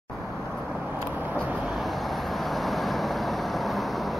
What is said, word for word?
(no speech)